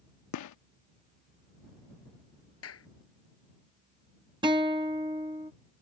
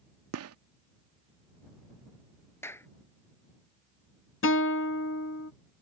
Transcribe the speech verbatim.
(no speech)